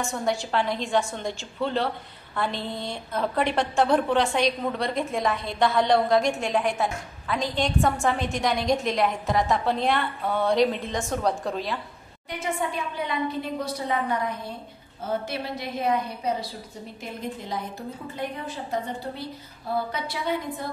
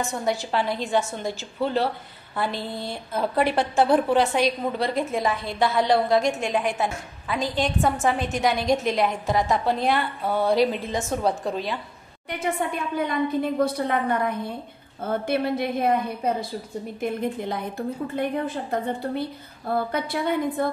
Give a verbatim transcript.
जास्वंदाची पानं ही जास्वंदाची फुलं आणि कढीपत्ता भरपूर असा एक मुठभर घेतलेला आहे, दहा लवंगा घेतलेल्या आहेत आणि एक चमचा मेथी दाणे घेतलेले आहेत। तर आता आपण या रेमेडीला सुरुवात करूया। त्याच्यासाठी आपल्याला आणखीन एक गोष्ट लागणार आहे, ते म्हणजे हे आहे पॅराशूटचं मी तेल घेतलेलं आहे। तुम्ही कुठलंही घेऊ शकता। जर तुम्ही कच्च्या घाणीचं